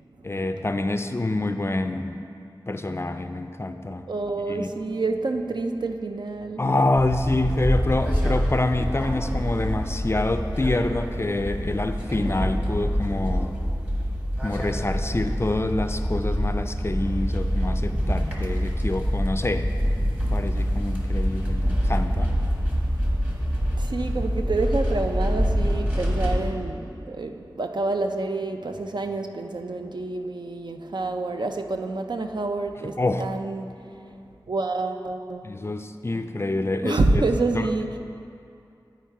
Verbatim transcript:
Eh, también es un muy buen personaje, me encanta. Oh, Y, sí, es tan triste el final. ay, sí, en serio, pero, pero para mí también es como demasiado tierno que él al final pudo como, como resarcir todas las cosas malas que hizo, como aceptar que se equivocó, no sé, parece como increíble, me encanta. Sí, como que te deja traumado así pensar en... eh, acaba la serie y pasas años pensando en Jimmy y en Howard. O sea, cuando matan a Howard es Oh, tan... ¡Wow! eso es increíble, es, es, Es lo- así.